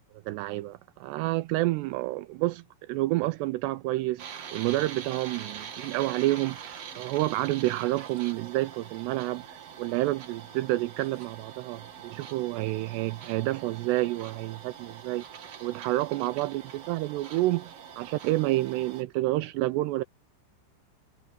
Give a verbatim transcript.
ولاد اللعيبة هتلاقيهم بص الهجوم أصلا بتاعه كويس، والمدرب بتاعهم تقيل قوي عليهم. هو عارف بيحركهم ازاي في الملعب، واللعيبة بتبدأ تتكلم مع بعضها، بيشوفوا هي- هي- هيدافعوا ازاي وهيهاجموا ازاي، ويتحركوا مع بعض الدفاع للهجوم عشان ايه ما ي- ما ي- ما يتلجعوش لا جون ولا